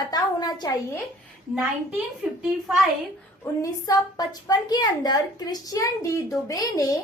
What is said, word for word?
पता होना चाहिए नाइनटीन फिफ्टी फाइव उन्नीस सौ पचपन के अंदर क्रिश्चियन डी दुबे ने